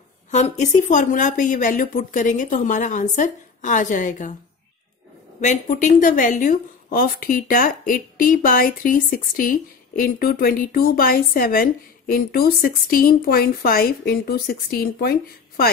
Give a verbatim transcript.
हम इसी फॉर्मूला पे ये वैल्यू पुट करेंगे तो हमारा आंसर आ जाएगा। When putting the value of theta eighty by three sixty into twenty-two by seven into sixteen point five into sixteen point five